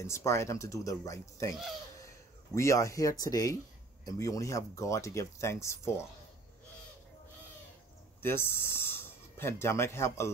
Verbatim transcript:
inspire them to do the right thing. We are here today, and we only have God to give thanks for. This pandemic have a